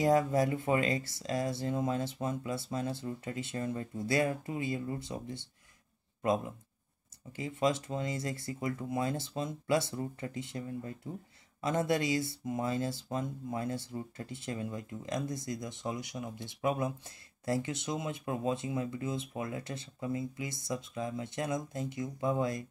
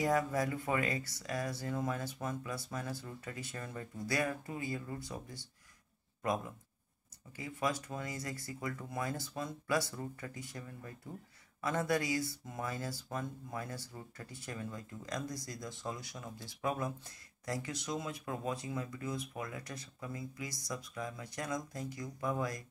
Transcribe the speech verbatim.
we have value for x as, you know, minus one plus minus root thirty-seven by two. There are two real roots of this problem. Okay, first one is x equal to minus one plus root thirty-seven by two. Another is minus one minus root thirty-seven by two, and this is the solution of this problem. Thank you so much for watching my videos. For latest upcoming, please subscribe my channel. Thank you. Bye bye.